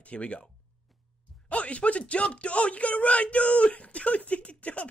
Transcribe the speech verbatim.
Here we go. Oh, you're supposed to jump. Oh, you gotta run, dude. Dude, take the jump.